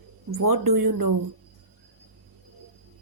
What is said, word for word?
What do you know?